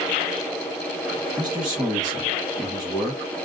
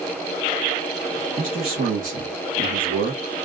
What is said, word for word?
Mister Smoothy, in his work